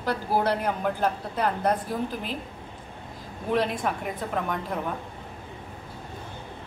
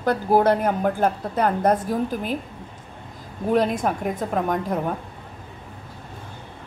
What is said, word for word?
कितपत गोड आणि आंबट लागतं ते अंदाज घेऊन तुम्ही गूळ आणि साखरेचं प्रमाण ठरवा.